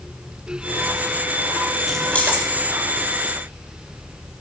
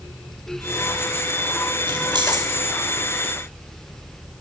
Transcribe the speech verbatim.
(no speech)